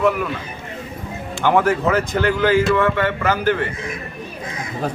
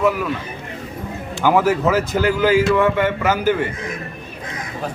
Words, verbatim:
পারলো না, আমাদের ঘরের ছেলেগুলো এইভাবে প্রাণ দেবে।